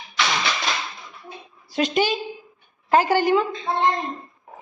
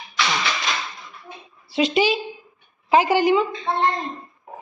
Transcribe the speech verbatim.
सृष्टी काय करायली मग?